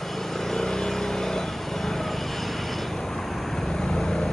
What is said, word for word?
(no speech)